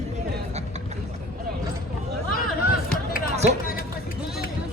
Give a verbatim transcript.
So